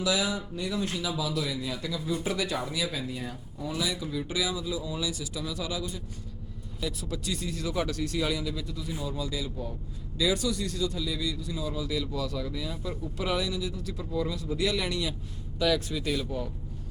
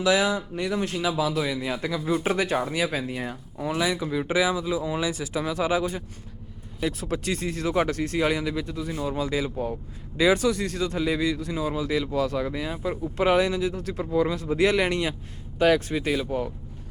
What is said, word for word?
ਹੁੰਦਾ ਆ, ਨਹੀਂ ਤਾਂ ਮਸ਼ੀਨਾਂ ਬੰਦ ਹੋ ਜਾਂਦੀਆਂ ਅਤੇ ਕੰਪਿਊਟਰ 'ਤੇ ਚਾੜਨੀਆਂ ਪੈਂਦੀਆਂ ਆ। ਔਨਲਾਈਨ ਕੰਪਿਊਟਰ ਆ, ਮਤਲਬ ਔਨਲਾਈਨ ਸਿਸਟਮ ਆ ਸਾਰਾ ਕੁਛ। ਇੱਕ ਸੌ ਪੱਚੀ ਸੀ ਸੀ ਤੋਂ ਘੱਟ ਸੀ ਸੀ ਵਾਲਿਆਂ ਦੇ ਵਿੱਚ ਤੁਸੀਂ ਨੋਰਮਲ ਤੇਲ ਪਵਾਓ, ਡੇਢ ਸੌ ਸੀ ਸੀ ਤੋਂ ਥੱਲੇ ਵੀ ਤੁਸੀਂ ਨੋਰਮਲ ਤੇਲ ਪਵਾ ਸਕਦੇ ਆ। ਪਰ ਉੱਪਰ ਵਾਲੇ ਨੇ ਜੇ ਤੁਸੀਂ ਪਰਫੋਰਮੈਂਸ ਵਧੀਆ ਲੈਣੀ ਆ ਤਾਂ ਐਕਸ ਵੀ ਤੇਲ ਪਵਾਓ।